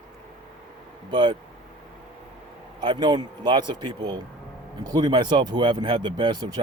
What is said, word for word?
But I've known lots of people, including myself, who haven't had the best of childhood.